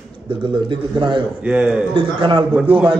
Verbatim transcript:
dëgg la dëgg Grand Yoff. dëgg canal ba Dóoba